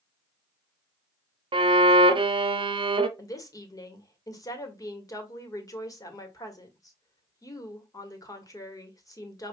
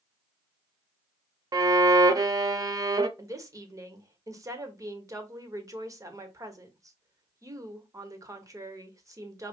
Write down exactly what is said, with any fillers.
And this evening, instead of being doubly rejoiced at my presence, you, on the contrary, seem doubly